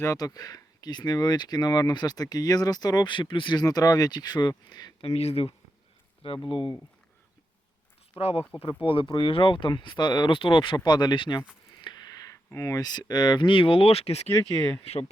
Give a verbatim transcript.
Взяток якийсь невеличкий, напевно, все ж таки є з розторопші, плюс різнотрав'я, тільки що там їздив, треба було в справах попри поле проїжджав, там розторопша падалішня. Ось, в ній волошки скільки, щоб